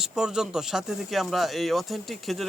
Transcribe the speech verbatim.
শেষ পর্যন্ত সাথে থেকে আমরা এই অথেন্টিক খেজুরের